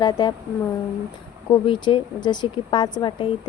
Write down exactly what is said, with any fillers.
त्या कोबीचे जसे की पाच वाट्या इथे